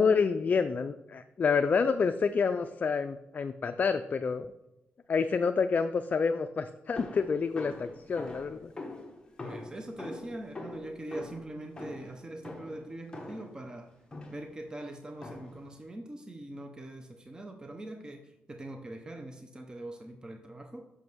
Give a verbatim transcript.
Muy bien, man. La verdad no pensé que íbamos a, em- a empatar, pero ahí se nota que ambos sabemos bastante películas de acción, la verdad. Pues eso te decía, Hernando, yo quería simplemente hacer este juego de trivia contigo para ver qué tal estamos en conocimientos y no quedé decepcionado, pero mira que te tengo que dejar, en este instante debo salir para el trabajo.